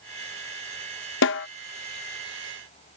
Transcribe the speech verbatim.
(no speech)